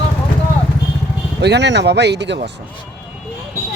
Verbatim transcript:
ওইখানে না বাবা, এইদিকে বসো।